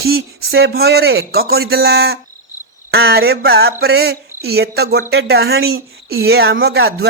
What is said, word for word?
ଦେଖି ସେ ଭୟରେ ଏକ କରିଦେଲା। ଆରେ ବାପରେ, ଇଏ ତ ଗୋଟେ ଡାହାଣୀ, ଇଏ ଆମ ଗାଧୁଆ